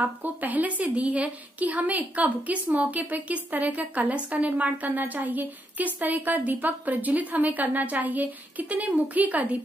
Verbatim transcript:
आपको पहले से दी है कि हमें कब किस मौके पे किस तरह का कलश का निर्माण करना चाहिए, किस तरह का दीपक प्रज्वलित हमें करना चाहिए, कितने मुखी का दीपक